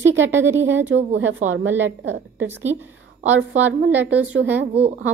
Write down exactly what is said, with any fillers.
दूसरी कैटेगरी है जो वो है फॉर्मल लेटर्स की, और फॉर्मल लेटर्स जो है वो हम